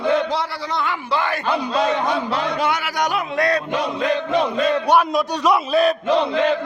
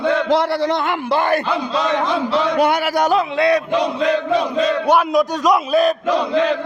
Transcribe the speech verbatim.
মহারাজা হাম ভাই মহারাজা long live one notice long live